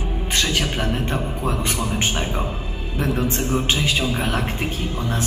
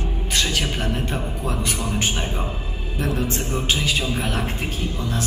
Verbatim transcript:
trzecia planeta Układu Słonecznego, będącego częścią galaktyki o nazwie